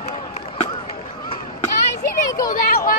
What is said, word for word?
Guys, he didn't go that way.